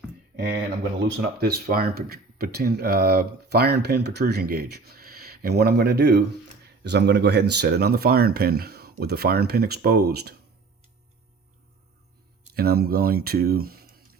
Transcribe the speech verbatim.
And I'm going to loosen up this fire and, uh, fire and pin protrusion gauge. And what I'm going to do is I'm going to go ahead and set it on the firing pin with the firing pin exposed. And I'm going to